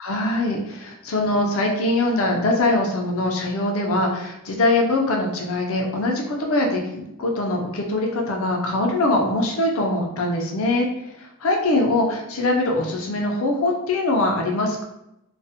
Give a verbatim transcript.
はい。その最近読んだ太宰治の社評では、時代や文化の違いで同じ言葉や出来事の受け取り方が変わるのが面白いと思ったんですね。背景を調べるおすすめの方法っていうのはありますか？